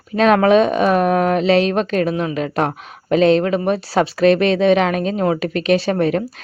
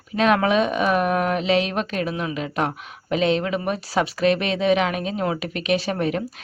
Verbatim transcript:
പിന്നെ നമ്മൾ ലൈവൊക്കെ ഇടുന്നുണ്ട് കേട്ടോ. അപ്പോൾ ലൈവ് ഇടുമ്പോൾ സബ്സ്ക്രൈബ് ചെയ്തവരാണെങ്കിൽ നോട്ടിഫിക്കേഷൻ വരും.